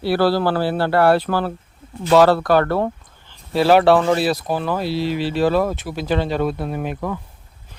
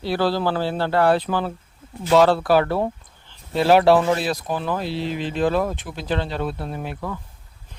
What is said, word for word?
ఈరోజు మనం ఏంటంటే ఆయుష్మాన్ భారత్ కార్డు ఎలా డౌన్లోడ్ చేసుకోనో ఈ వీడియోలో చూపించడం జరుగుతుంది మీకు.